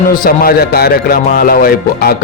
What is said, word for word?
समाज కార్యక్రమాల వైపు